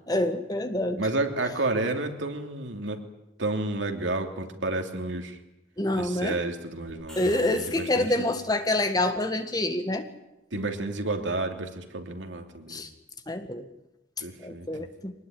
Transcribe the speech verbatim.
É, verdade. Mas a, a Coreia não é tão, não é tão legal quanto parece nos, nas Não, né? séries e tudo mais, não. Eles Tem que querem bastante, demonstrar que é legal pra gente ir, né? tem bastante desigualdade, bastante problemas lá também. É, é Perfeito. certo.